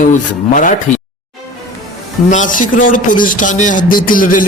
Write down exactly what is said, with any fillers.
News Marathi. Nashik road police Thane हद्दीतील railway